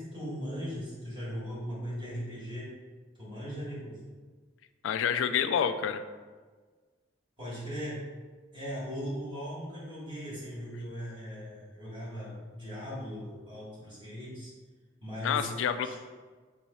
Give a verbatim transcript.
tu manja, se tu já jogou alguma coisa de R P G, tu manja, Nicolas? Ah, já joguei LOL, cara. Pode crer. É, o, o LoL eu nunca joguei, assim, eu joguei, eu, é, jogava Diablo, Baldur's Gates, mas Nossa, Diablo.